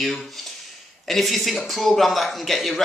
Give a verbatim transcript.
you. And if you think a program that can get you